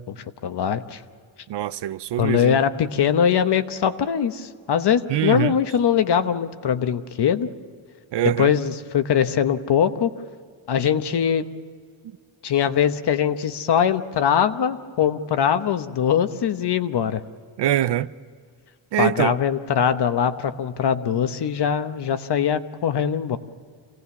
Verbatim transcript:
com chocolate. Nossa, é gostoso Quando eu mesmo, hein? era pequeno, eu ia meio que só pra isso. Às vezes, Uhum. normalmente eu não ligava muito pra brinquedo. Aham. Depois fui crescendo um pouco. A gente tinha vezes que a gente só entrava, comprava os doces e ia embora. Aham. É, então. Pagava a entrada lá pra comprar doce e já, já saía correndo embora.